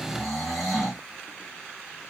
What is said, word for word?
(no speech)